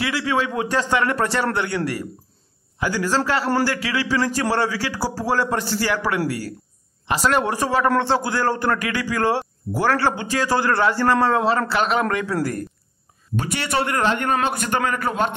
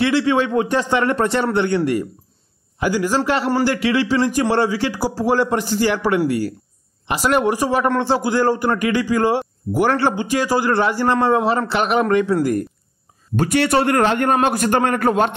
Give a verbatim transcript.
TDP వైపు వచ్చేస్తారని ప్రచారం జరిగింది. అది నిజం కాకముందే టీడీపీ నుంచి మరో వికెట్ కొప్పుకోలే పరిస్థితి ఏర్పడింది. అసలే వరుస ఓటములతో కుదేలవుతున్న టీడీపీలో గోరంట్ల బుచ్చయ్య చౌదరి రాజీనామా వ్యవహారం కలకలం రేపింది. బుచ్చయ్య చౌదరి రాజీనామాకు సిద్ధమైనట్లు వార్త